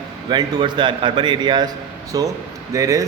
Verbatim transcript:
went towards the urban areas. So there is